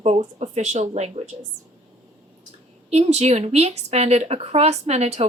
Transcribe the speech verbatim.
both official languages. In June, we expanded across Manitoba